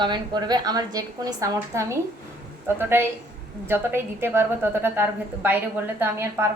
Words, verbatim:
Comment করবে। আমার যেটুকুনি সামর্থ্য আমি ততটাই যতটাই দিতে পারবো ততটা, তার ভেতর বাইরে বললে তো আমি আর পারবো